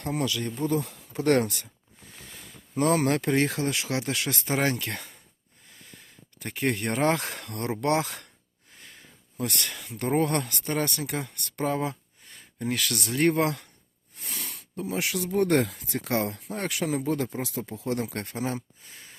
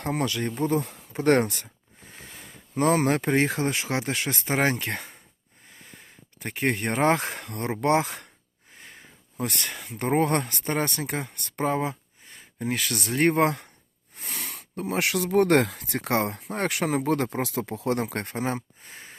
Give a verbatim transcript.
А може і буду, подивимося. Ну, ми приїхали шукати щось стареньке. В таких ярах, горбах. Ось дорога старесенька справа, верніше зліва. Думаю, щось буде цікаве. Ну, а якщо не буде, просто походимо кайфанем.